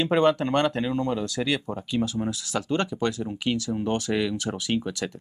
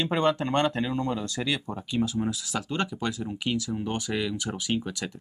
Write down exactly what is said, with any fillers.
Siempre van a, tener, van a tener un número de serie por aquí más o menos a esta altura, que puede ser un quince, un doce, un cero punto cinco, etcétera.